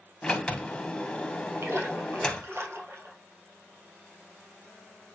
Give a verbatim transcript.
(no speech)